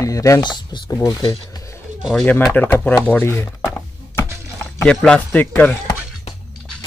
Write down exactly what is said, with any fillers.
Reigns उसको बोलते हैं। और ये मेटल का पूरा बॉडी है, ये प्लास्टिक का